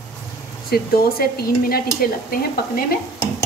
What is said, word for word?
सिर्फ दो से तीन मिनट इसे लगते हैं पकने में।